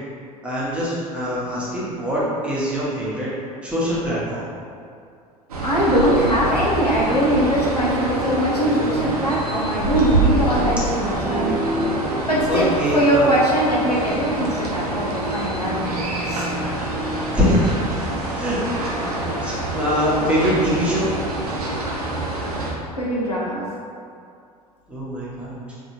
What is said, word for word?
I'm just uh, asking, what is your favorite social platform? I don't have any. I don't invest myself so much in social platform. I don't need all that so much money. But still, for Okay, your uh, question, let me tell you Instagram. Okay, fine. I don't know. uh, favorite T V show? Korean dramas. Oh my God.